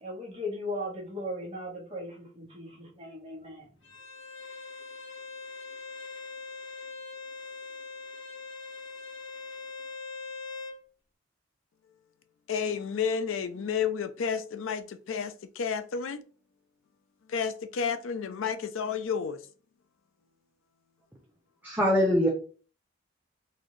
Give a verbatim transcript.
And we give you all the glory and all the praises in Jesus' name. Amen. Amen, amen. We'll pass the mic to Pastor Catherine. Pastor Catherine, the mic is all yours. Hallelujah.